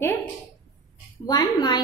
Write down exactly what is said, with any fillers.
ते one minus